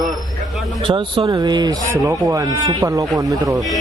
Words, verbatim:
છસો ને વીસ લોકવાન સુપર લોકવાન મિત્રો